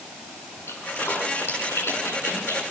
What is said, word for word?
(no speech)